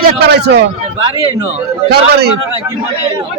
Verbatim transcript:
দেখতে পাইছো? কার বাড়ি?